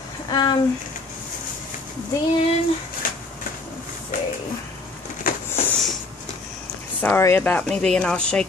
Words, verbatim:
Um, then, let's see. Sorry about me being all shaky.